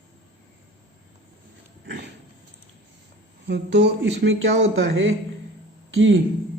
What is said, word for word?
तो इसमें क्या होता है कि